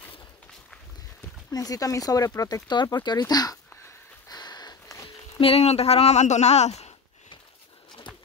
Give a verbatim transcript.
Necesito mi sobreprotector porque ahorita, miren, nos dejaron abandonadas.